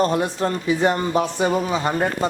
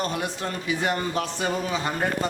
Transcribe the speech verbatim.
Holstein Friesian বাচ্চা এবং hundred